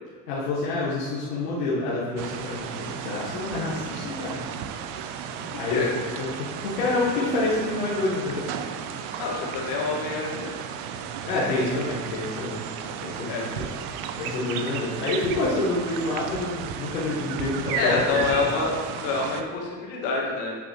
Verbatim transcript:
Ela falou assim: "Ah, eu uso isso como modelo". Ela virou assim pra mim: "Será que você não é racista, cara?". Aí eu porque é o que diferença entre nós dois, entendeu? Não, você também é homem. É, tem isso também. Aí ficou essa do lado, nunca me deu. É, então é uma, é uma impossibilidade, né?